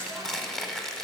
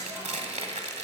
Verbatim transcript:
(no speech)